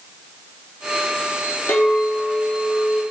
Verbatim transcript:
(no speech)